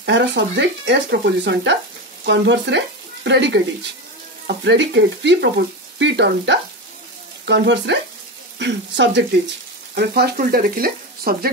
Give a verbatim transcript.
यार subject S preposition टा converse रे predicate is uh predicate P propose P term टा कन्वर्स रे सब्जेक्ट इज। हमें फर्स्ट रूल टा देखिले सब्जेक्ट